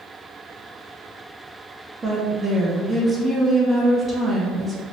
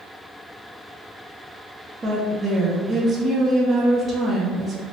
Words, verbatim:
But there, it's merely a matter of time. It's